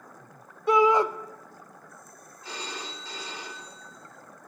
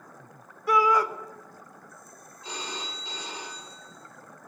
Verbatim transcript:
Philip!